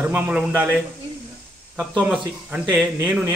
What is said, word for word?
ధర్మములో ఉండాలి. తత్వమసి అంటే నేను